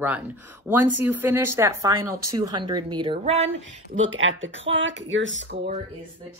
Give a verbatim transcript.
run. Once you finish that final two hundred meter run, look at the clock. Your score is the